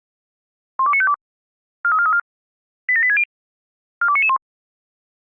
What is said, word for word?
(no speech)